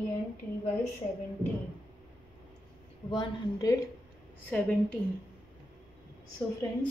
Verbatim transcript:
N T by seventeen, one hundred seventeen. So friends,